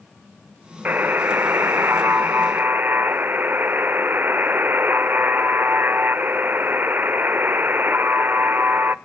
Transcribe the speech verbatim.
(no speech)